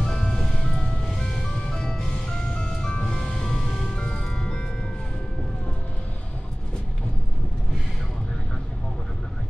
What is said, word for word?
(no speech)